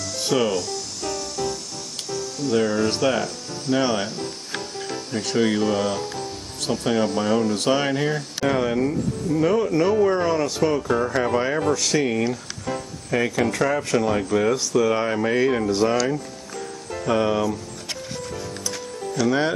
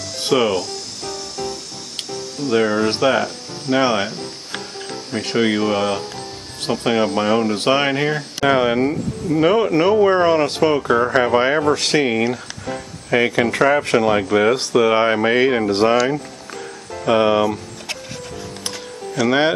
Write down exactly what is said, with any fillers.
So there's that. Now then, let me show you uh, something of my own design here. Now then, no, nowhere on a smoker have I ever seen a contraption like this that I made and designed, um, and that